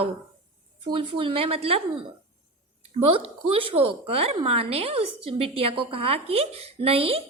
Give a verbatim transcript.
फूल फूल में मतलब बहुत खुश होकर माँ ने उस बिटिया को कहा कि नहीं